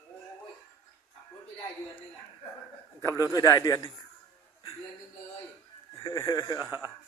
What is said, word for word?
ขับรถไม่ได้เดือนนึงอ่ะขับรถไม่ได้เดือนนึงเดือนนึงเลย